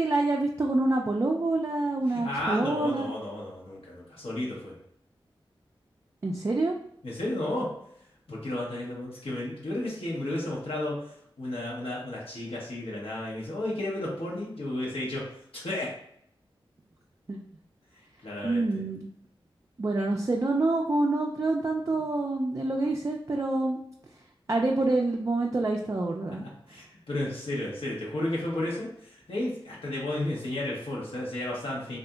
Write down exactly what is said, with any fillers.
¿La hayas visto con una polola, una Ah, no, no, no, no, nunca, nunca. Solito fue. ¿En serio? ¿En serio? No. ¿Por qué no va a estar viendo? Es que me, yo creo que si me hubiese mostrado una, una, una chica así de la nada y me dice, oye, ¿quieres ver los pornis? Yo hubiese dicho, ¡chue! Claramente. Mm, bueno, no sé, no, no, no creo tanto en lo que dices, pero haré por el momento la vista gorda. Pero en serio, en serio, te juro que fue por eso. Hasta te puedo enseñar el foro, ¿sabes? Se llama Something.